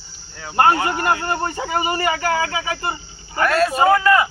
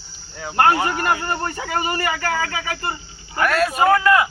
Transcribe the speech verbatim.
মাংস কিনা করে পয়সা কেউ দৌনি একা একা কাই তোর আরে শোন না